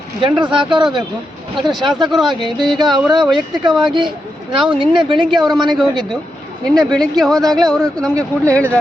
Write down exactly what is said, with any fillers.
ಜನರ ಸಹಕಾರ ಬೇಕು. ಆದರೆ ಶಾಸಕರು ಹಾಗೆ ಇದು ಈಗ ಅವರ ವೈಯಕ್ತಿಕವಾಗಿ ನಾವು ನಿನ್ನೆ ಬೆಳಿಗ್ಗೆ ಅವರ ಮನೆಗೆ ಹೋಗಿದ್ದು. ನಿನ್ನೆ ಬೆಳಿಗ್ಗೆ ಹೋದಾಗಲೇ ಅವರು ನಮಗೆ ಕೂಡಲೇ ಹೇಳಿದ್ದಾರೆ